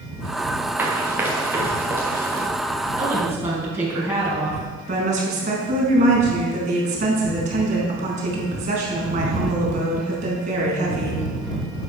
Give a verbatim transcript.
Well, then it's fun to take her hat off. But I must respectfully remind you that the expenses attendant upon taking possession of my humble abode have been very heavy.